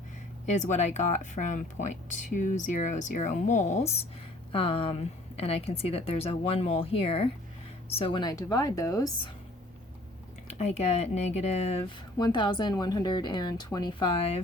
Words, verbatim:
is what I got from zero point two zero zero moles. Um, and I can see that there's a one mole here. So when I divide those, I get negative one thousand one hundred twenty-five